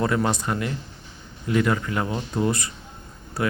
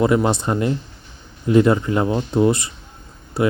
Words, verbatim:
পরে মাঝখানে leader fill up তুষ তো